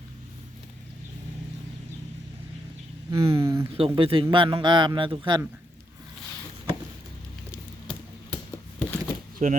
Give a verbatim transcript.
อืมส่งไปถึงบ้านน้องอามนะทุกท่าน